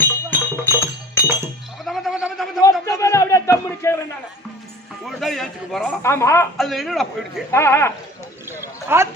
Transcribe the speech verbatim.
தம்முன்னு கேளுங்க நாங்க ஒரு தான் ஏச்சுக்கு போறோம். ஆமா அதுல என்னடா போயிடுச்சு